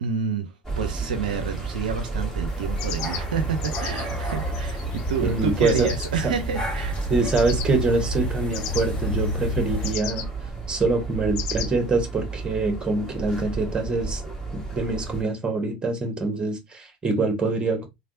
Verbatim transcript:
Mm, pues se me reduciría bastante el tiempo de vida. ¿Y tú, tú qué harías? Sí, sabes que yo no estoy tan de acuerdo. Yo preferiría solo comer galletas porque como que las galletas es de mis comidas favoritas, entonces igual podría